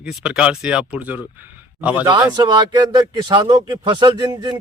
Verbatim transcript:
किस प्रकार से आप पुरजोर विधानसभा के अंदर किसानों की फसल जिन जिन